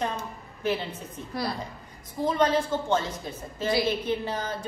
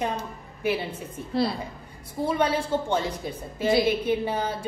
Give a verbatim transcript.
Parents से सीखता है। स्कूल वाले उसको पॉलिश कर सकते हैं, लेकिन